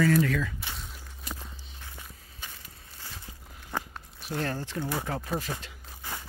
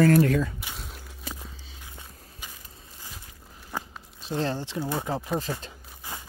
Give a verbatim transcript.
into here. So yeah, that's going to work out perfect.